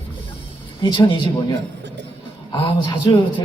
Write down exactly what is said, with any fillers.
이천이십오 년 아, 뭐 자주